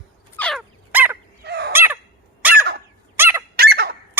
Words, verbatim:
(no speech)